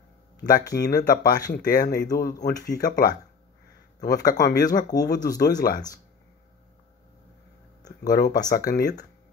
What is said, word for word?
da quina da parte interna aí do, onde fica a placa. Então vai ficar com a mesma curva dos dois lados. Agora eu vou passar a caneta.